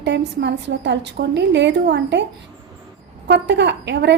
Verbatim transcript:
Times మనసులో తలుచుకోండి. లేదు అంటే కొత్తగా ఎవరైనా